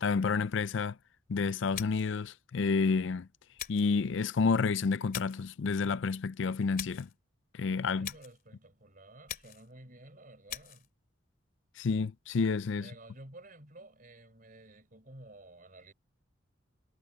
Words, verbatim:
también para una empresa de Estados Unidos, eh, y es como revisión de contratos desde la perspectiva financiera. Eh, Oye, al- pero espectacular, suena muy bien, la verdad. sí, sí, es eso. Digamos, yo por ejemplo eh, me dedico como analista